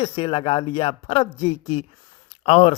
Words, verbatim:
से लगा लिया भरत जी की और